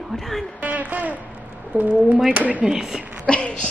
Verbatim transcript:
Hold on. Oh my goodness.